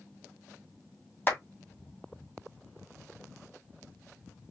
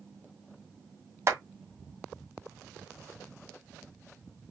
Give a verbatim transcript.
(no speech)